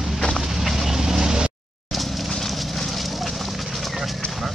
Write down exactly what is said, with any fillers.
(no speech)